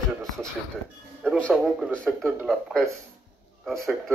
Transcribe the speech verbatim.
de société. Et nous savons que le secteur de la presse, un secteur